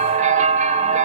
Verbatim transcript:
(no speech)